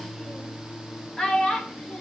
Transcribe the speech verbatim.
I